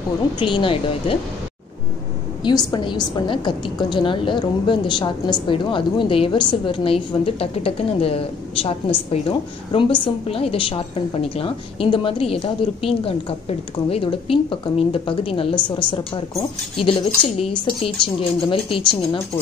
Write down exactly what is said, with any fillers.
போறோம் க்ளீன் ஆயிடும் இது யூஸ் பண்ண யூஸ் பண்ண கத்தி கொஞ்ச நாள்ல ரொம்ப அந்த ஷார்ப்னஸ் போய்டும் அதுவும் இந்த எவர் சில்வர் நைஃப் வந்து டக்கு டக்குன்னு அந்த ஷார்ப்னஸ் போய்டும் ரொம்ப சிம்பிளா இத ஷார்ப்பன் பண்ணிக்கலாம் இந்த மாதிரி ஏதாவது ஒரு பீங்கான் கப் எடுத்துக்கோங்க இதோட பின் பக்கம் இந்த பகுதி நல்ல சொரசொரப்பா இருக்கும் இதுல வெச்சு லேசா தேய்ச்சிங்க இந்த மாதிரி தேய்ச்சிங்கனா